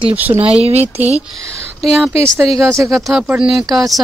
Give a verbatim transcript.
Clip सुनाई हुई थी। तो यहाँ पे इस तरीक़ा से कथा पढ़ने का